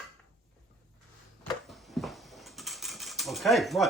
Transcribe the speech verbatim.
Okay, right.